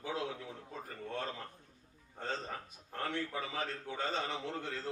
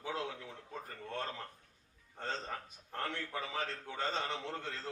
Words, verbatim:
போட கொஞ்சம் ஒன்று போட்டுருங்க ஓரமா. அதாவது சாமி படம் மாதிரி இருக்கக்கூடாது, ஆனா முருகர் ஏதோ